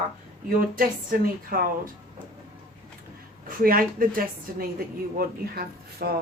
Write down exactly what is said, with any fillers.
your destiny card. Create the destiny that you want. You have the Father.